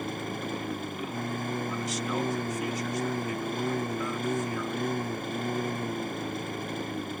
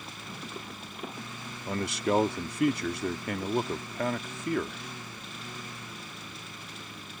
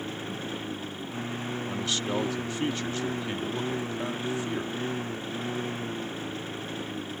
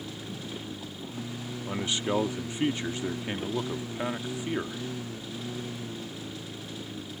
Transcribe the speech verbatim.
On his skeleton features there came a look of panic fear.